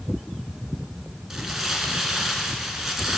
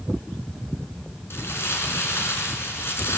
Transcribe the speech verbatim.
(no speech)